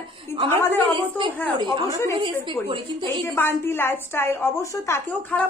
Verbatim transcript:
আমাদের অবশ্যই রেসপেক্ট করি, কিন্তু এই যে বান্টি লাইফস্টাইল অবশ্য তাকেও খারাপ